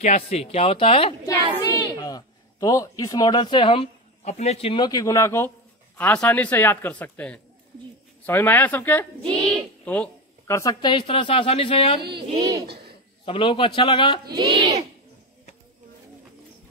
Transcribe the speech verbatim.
इक्यासी। क्या होता है? इक्यासी। हाँ, तो इस मॉडल से हम अपने चिन्हों की गुना को आसानी से याद कर सकते हैं। समझ में आया सबके? जी। तो कर सकते हैं इस तरह से आसानी से याद? जी। सब लोगों को अच्छा लगा? जी।